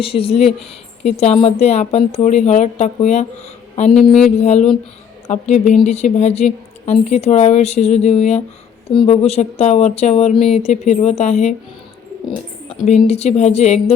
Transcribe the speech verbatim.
शिजली की त्यामध्ये आपण थोडी हळद टाकूया आणि मीठ घालून आपली भेंडीची भाजी आणखी थोडा वेळ शिजू देऊया। तुम्ही बघू शकता वरच्या वर मी इथे फिरवत आहे। भेंडीची भाजी एकदम